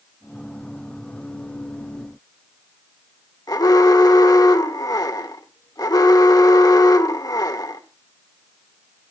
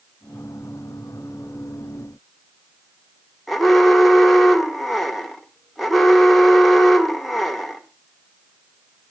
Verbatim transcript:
(no speech)